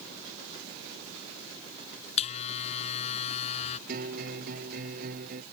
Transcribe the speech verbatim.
(no speech)